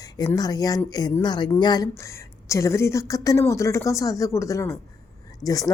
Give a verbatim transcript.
എന്നറിയാൻ എന്നറിഞ്ഞാലും ചിലവർ ഇതൊക്കെ തന്നെ മുതലെടുക്കാൻ സാധ്യത കൂടുതലാണ്. ജസ്ന